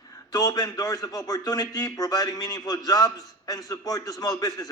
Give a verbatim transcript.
to open doors of opportunity, providing meaningful jobs, and support to small businesses.